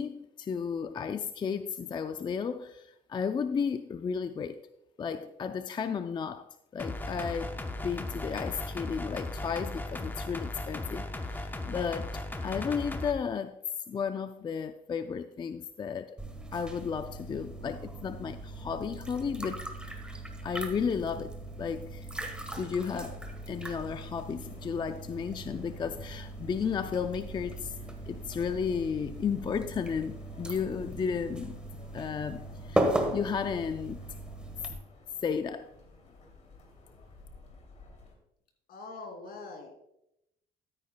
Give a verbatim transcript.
to ice skate since I was little, I would be really great. Like at the time, I'm not. Like I've been to the ice skating like twice because it's really expensive. But I believe that's one of the favorite things that I would love to do. Like it's not my hobby hobby, but I really love it. Like, do you have any other hobbies that you like to mention? Because being a filmmaker, it's it's really important, and you didn't, uh, you hadn't say that. Oh, well,